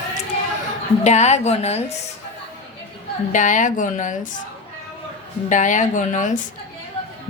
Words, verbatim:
diagonals, diagonals, diagonals,